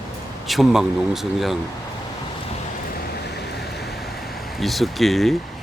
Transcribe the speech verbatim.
천막 농성장 이석기